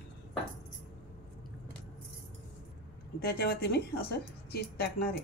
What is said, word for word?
त्याच्यावरती मी असं चीज टाकणार आहे.